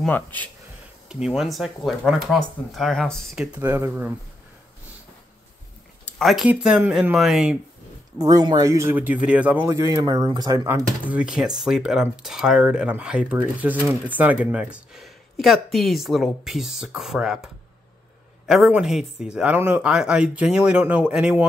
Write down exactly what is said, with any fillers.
much. Give me one sec while I run across the entire house to get to the other room. I keep them in my room where I usually would do videos. I'm only doing it in my room because I I'm, really can't sleep and I'm tired and I'm hyper. It just isn't, it's not a good mix. You got these little pieces of crap. Everyone hates these. I don't know. I, I genuinely don't know anyone